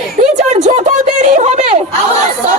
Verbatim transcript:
বিচার যত দেরি হবে